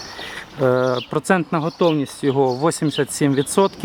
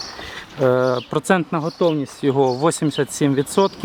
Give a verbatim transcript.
Процентна готовність його вісімдесят сім відсотків.